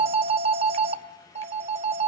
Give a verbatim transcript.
(no speech)